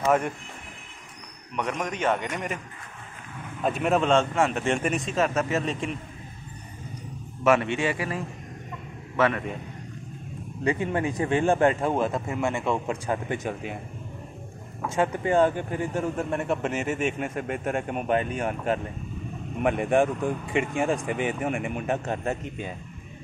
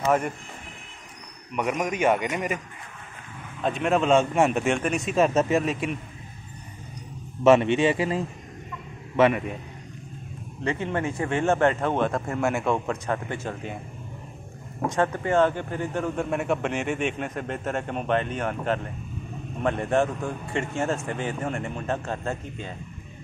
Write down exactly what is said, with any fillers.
आज मगर मगर ही आ गए ने मेरे। अज मेरा व्लॉग बनाने का दिल तो नहीं सी करता पिया, लेकिन बन भी रहा कि नहीं बन रहा। लेकिन मैं नीचे वेला बैठा हुआ था, फिर मैंने कहा ऊपर छत पे चलते हैं। छत पे आके फिर इधर उधर मैंने कहा बनेरे देखने से बेहतर है कि मोबाइल ही ऑन कर लें। महल्लेदार तो खिड़कियां रस्ते भेजते होने ने, मुंडा करता की पिया है।